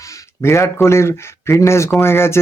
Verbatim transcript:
বিরাট কোহলির ফিটনেস কমে গেছে।